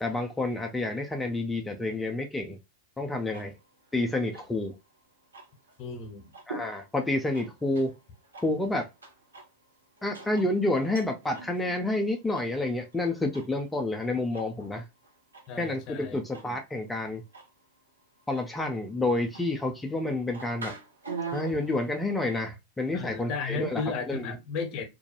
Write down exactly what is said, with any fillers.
แต่บางคนอาจจะอยากได้คะแนนดีๆแต่ตัวเองเรียนไม่เก่งต้องทำยังไงตีสนิทครูอืมอ่าพอตีสนิทครูครูก็แบบอ่ะอ่ะหยวนหยวนให้แบบปัดคะแนนให้นิดหน่อยอะไรเงี้ยนั่นคือจุดเริ่มต้นเลยในมุมมองผมนะแค่นั้นคือเป็นจุดสตาร์ทแห่งการคอร์รัปชันโดยที่เขาคิดว่ามันเป็นการแบบอ่ะหยวนหยวนกันให้หน่อยนะเป็นนิสัยคนไทยด้วยแหละครับเรื่องนี้ไม่เจ็ด